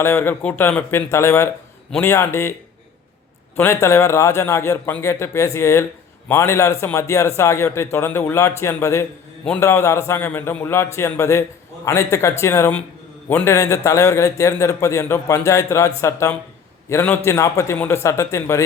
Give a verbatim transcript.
தலைவர்கள், கூட்டமைப்பின் தலைவர் முனியாண்டி, துணைத் தலைவர் ராஜன் ஆகியோர் பங்கேற்று பேசுகையில், மாநில அரசு, மத்திய அரசு ஆகியவற்றை தொடர்ந்து உள்ளாட்சி என்பது மூன்றாவது அரசாங்கம் என்றும், உள்ளாட்சி என்பது அனைத்து கட்சியினரும் ஒன்றிணைந்து தலைவர்களை தேர்ந்தெடுப்பது என்றும், பஞ்சாயத்து ராஜ் சட்டம் இருநூற்றி நாற்பத்தி மூன்று சட்டத்தின்படி